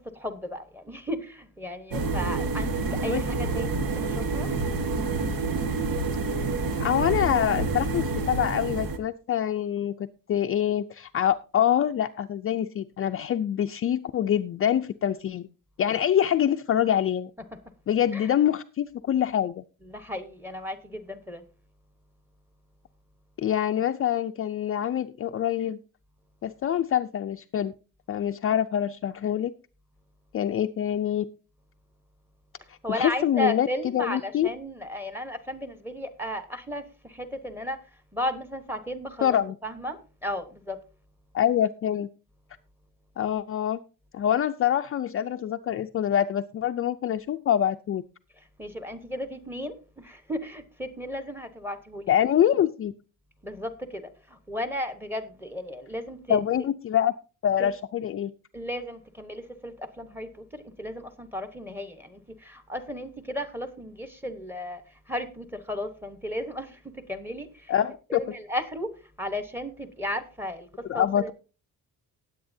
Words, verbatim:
قصة حب بقى يعني يعني فعندك أي حاجة زي كده بتشوفها؟ او انا الصراحه مش متابعه قوي، بس مثلا كنت ايه، ع- اه لا أصل ازاي نسيت، انا بحب شيكو جدا في التمثيل، يعني اي حاجه اللي تتفرجي عليها بجد دمه خفيف في كل حاجه. ده حقيقي، أنا معاكي جدا في ده. يعني مثلا كان عامل ايه قريب، بس هو مسلسل مش فيلم، فمش هعرف ارشحهولك. كان ايه تاني، هو أنا بحس عايزة بملات فيلم كده بصي. علشان يعني أنا الأفلام بالنسبة لي آه، أحلى في حتة إن أنا بقعد مثلا ساعتين بخلصه، بسرعه، فاهمة؟ اه بالظبط. ايوه فهمت. اه هو انا الصراحه مش قادره اتذكر اسمه دلوقتي، بس برضو ممكن اشوفه وابعتهولك. ماشي، يبقى انت كده في اتنين في اتنين لازم هتبعتيهولي، ده بصي. انمي وسيكو. بالظبط كده. وانا بجد يعني لازم ت... طب ت... وانتي بقى ت... ترشحي لي ايه؟ لازم تكملي سلسلة افلام هاري بوتر. انت لازم اصلا تعرفي النهاية، يعني انت اصلا انت كده خلاص من جيش ال- هاري بوتر خلاص، فانت لازم اصلا تكملي اه الفيلم لاخره علشان تبقي عارفة القصة وصلت. الافاتار.